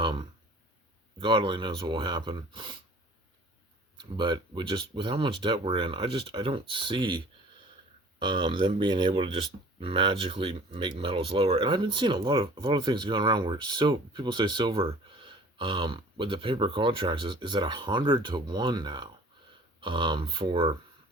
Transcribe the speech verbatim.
Um, God only knows what will happen. But with just with how much debt we're in, I just I don't see um, them being able to just magically make metals lower. And I've been seeing a lot of a lot of things going around where so people say silver um, with the paper contracts is, is at a hundred to one now um, for